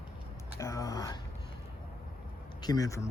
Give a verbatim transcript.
Uh, came in from